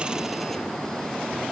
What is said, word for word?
(no speech)